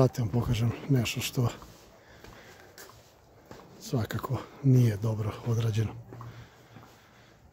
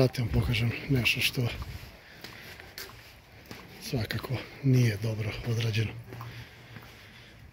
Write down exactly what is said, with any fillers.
Zatim pokažem nešto što svakako nije dobro odrađeno.